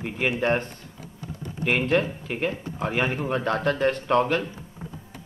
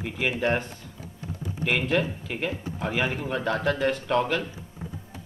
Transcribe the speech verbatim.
btn dash danger, ठीक है। और यहाँ लिखूंगा डाटा डैश टॉगल